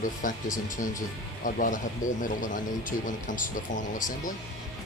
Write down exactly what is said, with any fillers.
factors in terms of I'd rather have more metal than I need to when it comes to the final assembly.